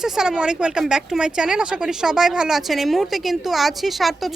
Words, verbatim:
আসসালামু আলাইকুম, welcome back to my channel. আশা করি সবাই ভালো আছেন। এই মুহূর্তে কিন্তু আছি সার্থ